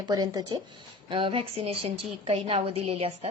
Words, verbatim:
पर्यंतचे व्हॅक्सिनेशनची काही नावं दिलेली असतात.